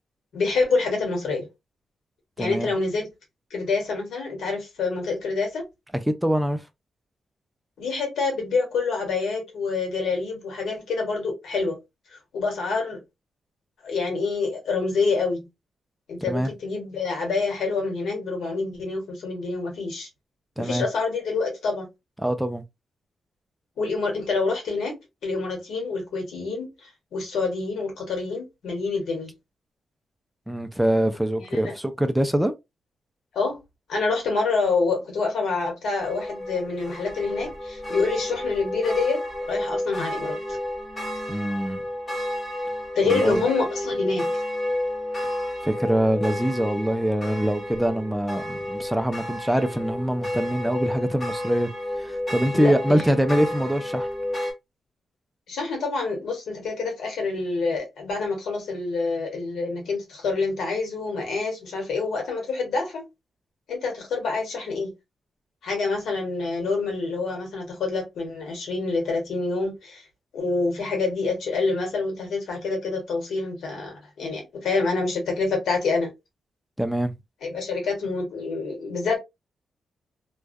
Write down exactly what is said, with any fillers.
بيحبوا الحاجات المصرية. يعني انت لو تمام. نزلت كرداسة مثلا، انت عارف منطقة كرداسة؟ اكيد طبعا عارف. دي حتة بتبيع كله عبايات وجلاليب وحاجات كده برضو حلوة، وبأسعار يعني ايه رمزية قوي. انت ممكن تمام. تجيب عباية حلوة من هناك ب أربعمية جنيه و500 جنيه، ومفيش مفيش تمام. الأسعار دي دلوقتي طبعا. اه طبعا. والإمار... انت لو رحت هناك، الإماراتيين والكويتيين والسعوديين والقطريين مالين الدنيا. مم، في في سوق يعني في انا سوق كرداسة ده. اه انا رحت مره وكنت واقفه مع بتاع واحد من المحلات اللي هناك، بيقول لي الشحنه الكبيره ديت رايحه اصلا على الامارات. مم. ده غير ان والله هم اصلا هناك. فكرة لذيذة والله. يعني لو كده انا ما بصراحة ما كنتش عارف ان هم مهتمين قوي بالحاجات المصرية. طب انتي لا عملتي بيحب هتعملي ايه في موضوع الشحن؟ الشحن طبعا. بص انت كده كده في اخر ال... بعد ما تخلص ال... ال... انك انت تختار اللي انت عايزه مقاس مش عارفه ايه، ووقت ما تروح الدفع انت هتختار بقى عايز شحن ايه. حاجه مثلا نورمال اللي هو مثلا هتاخد لك من عشرين ل تلاتين يوم، وفي حاجات دي اتش ال مثلا، وانت هتدفع كده كده التوصيل انت. يعني فاهم، انا مش التكلفه بتاعتي انا، تمام. هيبقى شركات م... بالذات